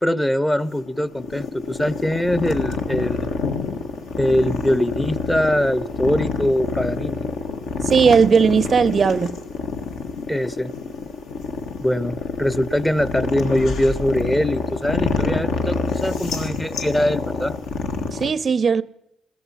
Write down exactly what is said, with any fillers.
pero te debo dar un poquito de contexto. ¿Tú sabes quién es el, el, el violinista histórico Paganini? Sí, el violinista del diablo. Ese. Bueno, resulta que en la tarde me dio un video sobre él y tú sabes la historia de él, tú sabes cómo es que era él, ¿verdad? Sí, sí, yo